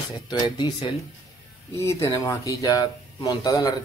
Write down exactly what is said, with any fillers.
Esto es diésel y tenemos aquí ya montado en la